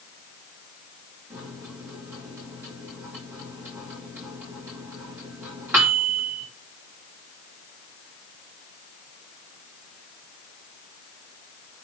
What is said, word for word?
(no speech)